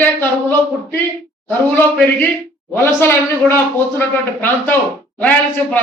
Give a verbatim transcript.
కరువులో పుట్టి కరువులో పెరిగి వలసలన్నీ కూడా పోతున్నటువంటి ప్రాంతం రాయలసీమ